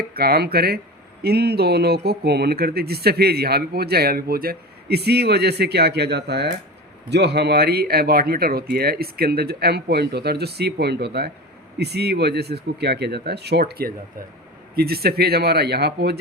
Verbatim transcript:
काम करे, इन दोनों को कॉमन कर दे, जिससे फेज यहाँ भी पहुँच जाए यहाँ भी पहुँच जाए। इसी वजह से क्या किया जाता है, जो हमारी वाटमीटर होती है इसके अंदर जो एम पॉइंट होता है और जो सी पॉइंट होता है, इसी वजह से इसको क्या किया जाता है, शॉर्ट किया जाता है कि जिससे फेज हमारा यहाँ पहुँच